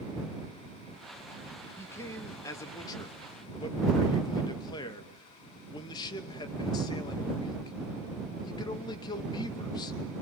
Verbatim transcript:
He came as a butcher, but publicly declared, when the ship had been sailing a week, he could only kill beavers